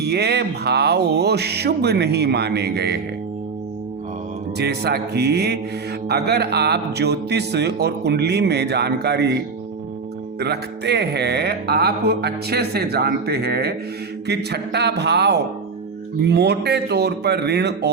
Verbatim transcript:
ये भाव शुभ नहीं माने गए हैं। जैसा कि अगर आप ज्योतिष और कुंडली में जानकारी रखते हैं, आप अच्छे से जानते हैं कि छठा भाव मोटे तौर पर ऋण